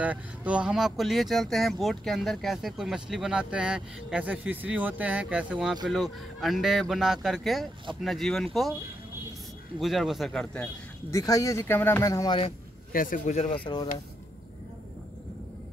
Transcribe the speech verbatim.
तो हम आपको लिए चलते हैं बोट के अंदर, कैसे कोई मछली बनाते हैं, कैसे फिशरी होते हैं, कैसे वहाँ पे लोग अंडे बना करके अपना जीवन को गुजर बसर करते हैं। दिखाइए जी कैमरामैन हमारे कैसे गुजर बसर हो रहा है।